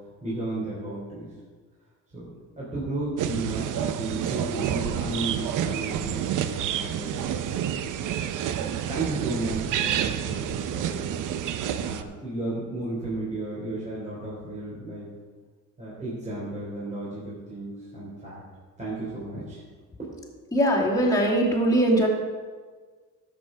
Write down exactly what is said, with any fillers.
we govern their boundaries. So uh, to grow children, we we Thank you so much. Uh, you are more familiar. You share a lot of real life uh, examples and logical things and fact. Thank you so much. Yeah, even I truly enjoyed